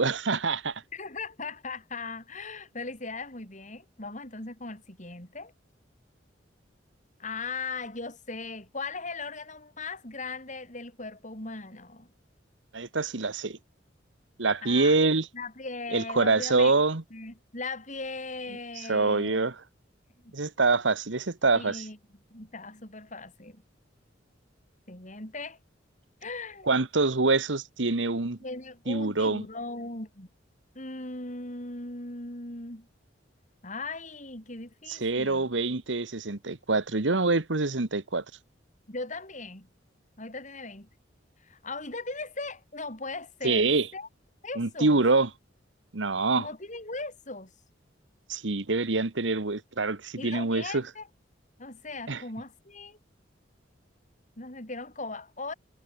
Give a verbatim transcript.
Felicidades, muy bien. Vamos entonces con el siguiente. Ah, yo sé. ¿Cuál es el órgano más grande del cuerpo humano? Esta sí la sé. La Ah, piel, la el piel, corazón, obviamente. La soy piel. yo. Ese estaba fácil, ese estaba fácil. Sí, está súper fácil. Siguiente. ¿Cuántos huesos tiene un Tiene un tiburón? tiburón. Mm, ay, qué Cero, difícil. veinte, sesenta y cuatro. Yo me voy a ir por sesenta y cuatro. Yo también. Ahorita tiene veinte. Ahorita tiene se... No puede ser. ¿Seis ¿Qué? ¿Un huesos? tiburón? No. No tiene huesos. Sí, deberían tener huesos. Claro que sí ¿Y tienen los huesos. dientes? O sea, ¿cómo así? Nos metieron coba.